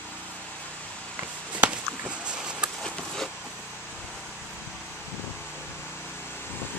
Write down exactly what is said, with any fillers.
(no speech)